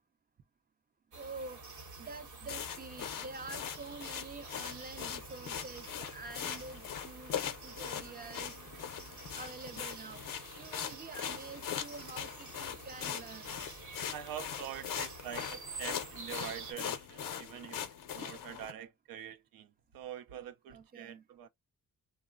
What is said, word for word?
Oh, that's the spirit. There are so many online resources and tutorials available now. You will be amazed to how people can learn. I hope so. It feels like a step in the right direction, even if it's not a direct career change. So it was a good chat. Okay. Bye bye.